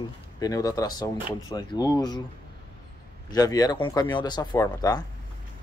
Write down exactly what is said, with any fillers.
pneu da tração em condições de uso. Já vieram com o caminhão dessa forma, tá?